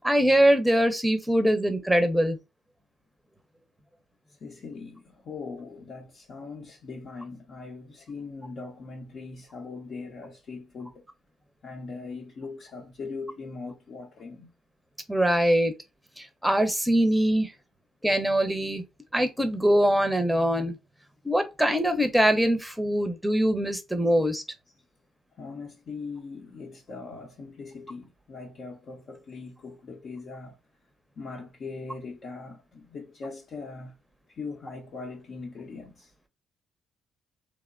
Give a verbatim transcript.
I hear their seafood is incredible. Sicily. Oh, that sounds divine. I've seen documentaries about their uh, street food and uh, it looks absolutely mouth-watering. Right. Arsini, cannoli. I could go on and on. What kind of Italian food do you miss the most? Honestly, it's the simplicity, like a perfectly cooked pizza margherita with just a few high quality ingredients.